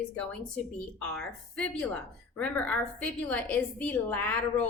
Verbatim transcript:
is going to be our fibula. Remember, our fibula is the lateral